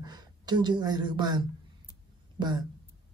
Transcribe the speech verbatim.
chân chừng ai rửa bàn bàn